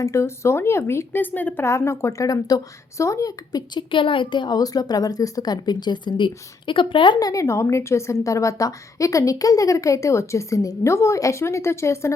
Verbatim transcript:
అంటూ సోనియా వీక్నెస్ మీద ప్రేరణ కొట్టడంతో సోనియాకి పిచ్చెక్కేలా అయితే హౌస్లో ప్రవర్తిస్తూ కనిపించేసింది. ఇక ప్రేరణని నామినేట్ చేసిన తర్వాత ఇక నిఖిల్ దగ్గరికి అయితే వచ్చేసింది. నువ్వు యశ్వినితో చేస్తున్న